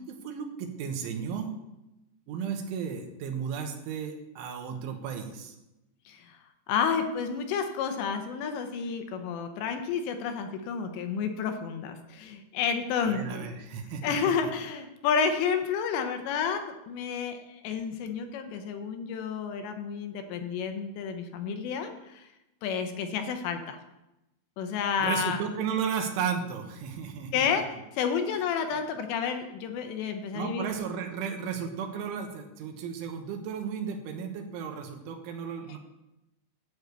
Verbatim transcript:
¿Qué fue lo que te enseñó una vez que te mudaste a otro país? Ay, pues muchas cosas, unas así como tranquis y otras así como que muy profundas. A ver, a Entonces, ver. por ejemplo, la verdad me enseñó que aunque según yo era muy independiente de mi familia, pues que sí hace falta. O Resultó sea, que no lo eras tanto. que según yo no era tanto, porque a ver, yo me eh, empecé a No, por vivir eso, re re resultó que no lo se se según tú, tú eres muy independiente, pero resultó que no lo no